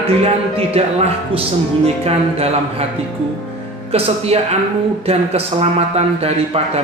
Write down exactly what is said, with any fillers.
Keadilan tidaklah kusembunyikan dalam hatiku, kesetiaanmu dan keselamatan daripada